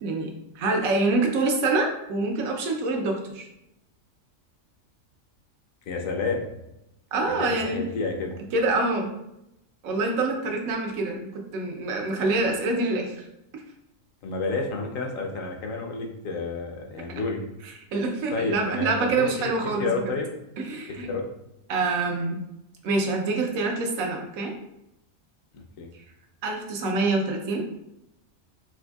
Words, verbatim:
يعني هل يعني ممكن تقول السنة وممكن اوبشن تقول الدكتور. يا سلام. اه يعني سهلتيها كده. كده اه. والله ده اللي اضطريت نعمل كده، كنت م- مخليه الاسئله دي للاخر. طب ما بلاش نعمل كده، اسالك انا كمان اقول لك آه، يعني دوري. طيب اللعبه اللعبة كده مش اديك حلوه اديك خالص خيارات، بجد. طيب اديك خيارات. أم... ماشي، هديك اختيارات للسنه، اوكي. اوكي. ألف وتسعمية وتلاتين،